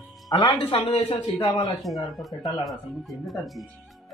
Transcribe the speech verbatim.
అలాంటి సన్నివేశం సీతామహాలక్ష్మి గారితో పెట్టాలని అసలు మీకు ఎందుకు అనిపించింది?